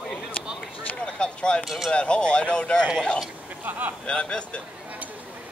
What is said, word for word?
You're going to come try through that hole, I know darn well. And I missed it.